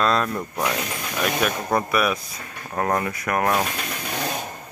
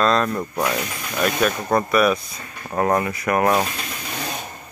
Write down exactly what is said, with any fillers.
Ah, meu pai, aí o que é que acontece? Olha lá no chão lá, ó.